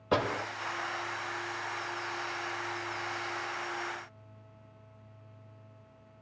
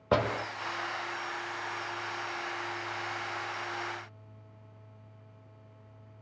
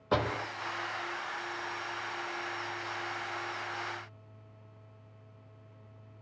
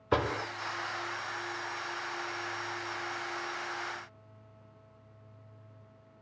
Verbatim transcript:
(no speech)